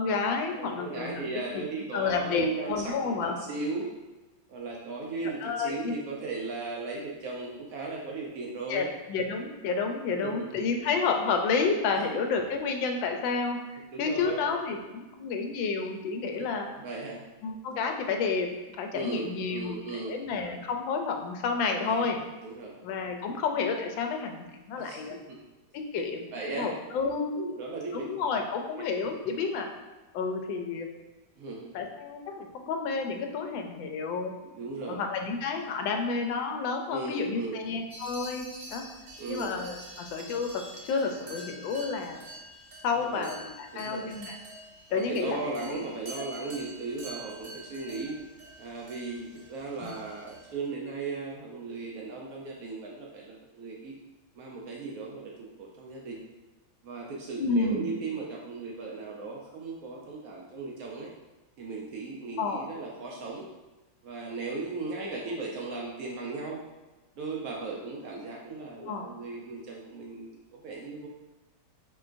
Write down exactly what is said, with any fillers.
Con gái hoặc là Con người gái nào thì, thích à, thì đôi khi có ờ, làm đẹp đẹp hơn, đúng sắc một không chút ạ? xíu, hoặc là có duyên Trời một chút xíu ơi! thì có thể là lấy được chồng cũng khá là có điều kiện Dạ, rồi. dạ đúng, dạ đúng, dạ đúng. Tự nhiên thấy hợp hợp lý và hiểu được cái nguyên nhân tại sao, chứ Đúng trước rồi. đó thì cũng không nghĩ nhiều, chỉ nghĩ là, Vậy hả? ừm, con gái thì phải đẹp, phải trải Ừm, nghiệm nhiều ừm, ừm. để mà không hối hận sau này thôi. À, đúng rồi. Và cũng không hiểu tại sao mấy thằng bạn nó lại, ờ, tiết kiệm, Vậy á? đầu tư Đó là cái đúng việc rồi, cũng hông hiểu, chỉ biết là, ừ, thì, ờ, Ừm. tại sao chắc là không có mê những cái túi hàng hiệu, Đúng ờ, rồi. hoặc là những cái họ đam mê nó lớn hơn, ví Ừm, dụ như ừm. xe thôi, đó. Nhưng mà Ừm. thật sự chưa thực chưa thực sự hiểu là sâu Đúng rồi, vào tại đúng sao, rồi. nhưng mà tự Họ nhiên phải nghĩ lại lo lắng, họ phải lo lắng nhiều thứ và họ cũng phải suy nghĩ. À, vì thực ra là xưa đến nay, a, người đàn ông trong gia đình vẫn là phải là một người cái mang một cái gì đó, gọi là, trụ cột trong gia đình. Và thực sự nếu Ừm. như khi mà gặp một người vợ nào đó không có thông cảm cho người chồng ấy, thì mình thí mình nghĩ Ờ. rất là khó sống. Và nếu như ngay cả khi vợ chồng làm tiền bằng nhau, đôi bà vợ cũng cảm giác là là Ờ. người người chồng của mình có vẻ như vô